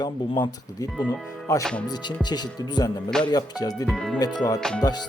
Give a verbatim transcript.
Bu mantıklı değil. Bunu aşmamız için çeşitli düzenlemeler yapacağız. Dediğim gibi metro hattında